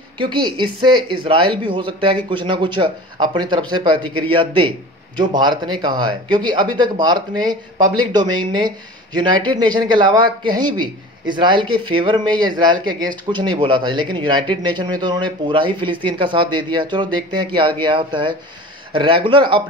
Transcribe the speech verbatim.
क्योंकि इससे इजराइल भी हो सकता है कि कुछ ना कुछ अपनी तरफ से प्रतिक्रिया दे जो भारत ने कहा है, क्योंकि अभी तक भारत ने, पब्लिक डोमेन ने यूनाइटेड नेशन के अलावा कहीं भी इजराइल के फेवर में या इजराइल के अगेंस्ट कुछ नहीं बोला था, लेकिन यूनाइटेड नेशन में तो उन्होंने पूरा ही फिलिस्तीन का साथ दे दिया। चलो देखते हैं कि आगे क्या होता है। Regular update